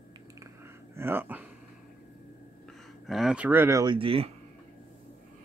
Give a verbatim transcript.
Yeah. And it's a red L E D.